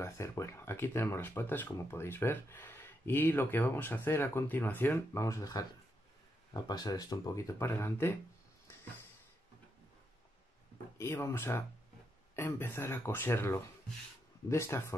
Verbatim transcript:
hacer. Bueno, aquí tenemos las patas, como podéis ver, y lo que vamos a hacer a continuación, vamos a dejar a pasar esto un poquito para adelante y vamos a empezar a coserlo de esta forma.